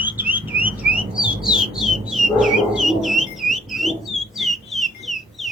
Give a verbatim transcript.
(no speech)